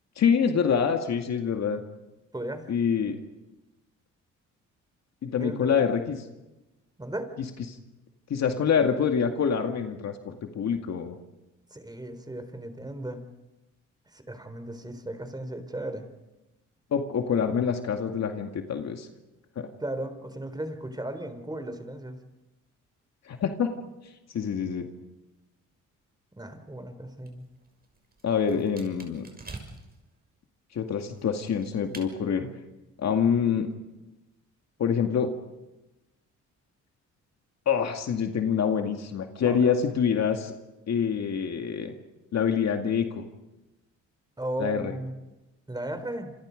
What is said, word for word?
Sí, es verdad, sí, sí, es verdad. Podría ser. Y, y también con la R, quiz- ¿Dónde? quiz- quiz- quizás con la R podría colarme en el transporte público. Sí, sí, definitivamente. Sí, realmente sí, sería casi chévere. O, o colarme en las casas de la gente, tal vez. Claro, o si no quieres escuchar a alguien, cool, los silencios. Sí, sí, sí, sí. Nah, bueno, que sí. A ver, em, ¿qué otra situación se me puede ocurrir? Am, por ejemplo, ah, sí, yo tengo una buenísima. ¿Qué A harías ver. si tuvieras eh, la habilidad de eco? La R. O la R.